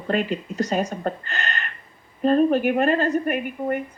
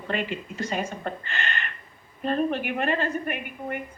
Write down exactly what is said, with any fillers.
kredit. Itu saya sempat, lalu bagaimana nasib saya di Kuwait?